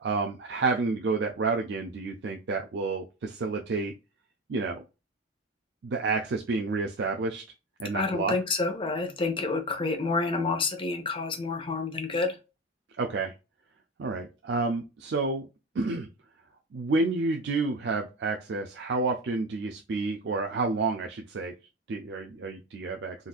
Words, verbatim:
um, having to go that route again, do you think that will facilitate, you know, the access being reestablished and I not don't think blocked? so. I think it would create more animosity and cause more harm than good. Okay. All right. Um, so when you do have access, how often do you speak, or how long, I should say, do, are, are, do you have access